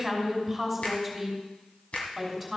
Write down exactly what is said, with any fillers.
kind of impossible to beat by the time